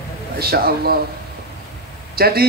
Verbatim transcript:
Masya Allah. Jadi